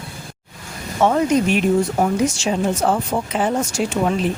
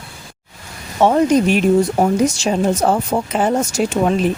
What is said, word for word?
All the videos on these channels are for Kerala state only.